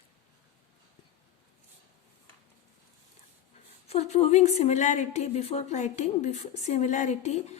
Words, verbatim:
For proving similarity, before writing before similarity,